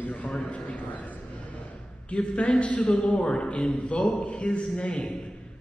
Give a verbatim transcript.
Your heart be glad. Give thanks to the Lord, invoke his name.